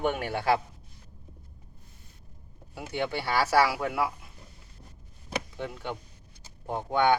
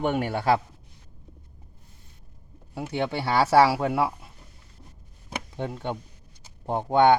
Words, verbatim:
เบิ่งนี่แหละครับทั้งเทียไปหาสร้างเพิ่นเนาะเพิ่นก็บอกว่า